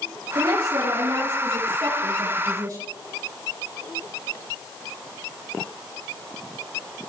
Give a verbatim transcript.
The next letter announced his acceptance of the position.